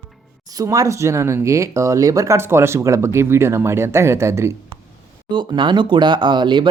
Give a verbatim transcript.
ಸುಮಾರು ಜನ ನನಗೆ ಲೇಬರ್ ಕಾರ್ಡ್ ಸ್ಕಾಲರ್ಶಿಪ್ಗಳ ಬಗ್ಗೆ ವಿಡಿಯೋನ ಮಾಡಿ ಅಂತ ಹೇಳ್ತಾ ಇದ್ರಿ. ಸೊ ನಾನು ಕೂಡ ಲೇಬರ್